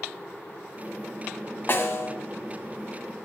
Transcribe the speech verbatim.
(no speech)